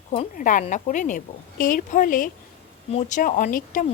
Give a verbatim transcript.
রান্না করে নেব। এর ফলে মোচা অনেকটা